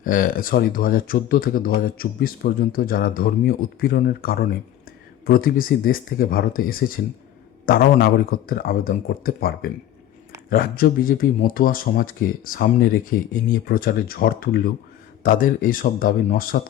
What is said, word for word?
Sorry দু হাজার চোদ্দো থেকে দু হাজার চব্বিশ পর্যন্ত যারা ধর্মীয় উৎপীড়নের কারণে প্রতিবেশী দেশ থেকে ভারতে এসেছেন তারাও নাগরিকত্বের আবেদন করতে পারবেন। রাজ্য বিজেপি মতুয়া সমাজকে সামনে রেখে এ নিয়ে প্রচারে ঝড় তুললেও তাদের এইসব দাবি নস্যাৎ